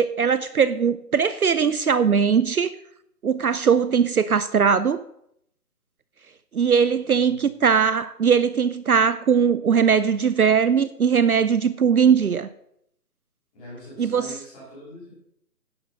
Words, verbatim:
ela te pergunta, preferencialmente, o cachorro tem que ser castrado e ele tem que estar, e ele tem que estar com o remédio de verme e remédio de pulga em dia. E aí você E precisa você, anexar tudo isso.